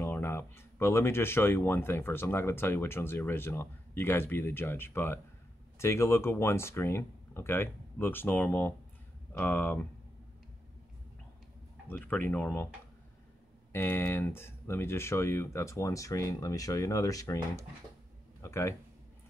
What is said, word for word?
or not. But let me just show you one thing first. I'm not going to tell you which one's the original. You guys be the judge. But take a look at one screen. Okay, looks normal. Um, looks pretty normal. And let me just show you. That's one screen. Let me show you another screen. Okay,